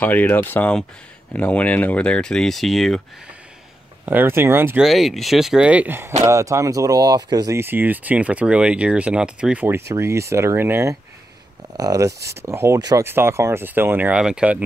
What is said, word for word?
tidied up some, and I went in over there to the E C U. Everything runs great. It's just great. Uh, timing's a little off because the E C U is tuned for three oh eight gears and not the three forty-threes that are in there. Uh, the whole truck stock harness is still in there. I haven't cut